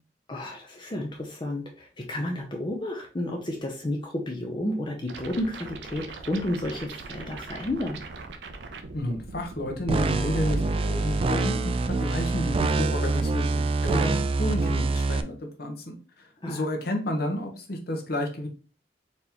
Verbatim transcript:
Oh, das ist ja interessant. Wie kann man da beobachten, ob sich das Mikrobiom oder die Bodenqualität rund um solche Felder verändert? Nun, Fachleute nehmen regelmäßig Bodenproben und vergleichen die Mikroorganismen mit Genen ohne genetisch veränderte Pflanzen. So Aha. erkennt man dann, ob sich das Gleichgewicht